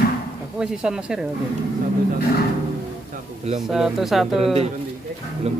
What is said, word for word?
Aku masih sana sir ya. Satu-satu. Belum satu-satu. Belum